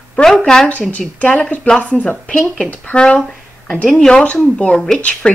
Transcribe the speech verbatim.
broke out into delicate blossoms of pink and pearl, and in the autumn bore rich fruit.